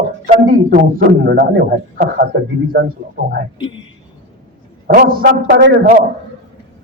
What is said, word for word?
kan di tung sun na ne hai ka khat division so tong hai ro sab tare tho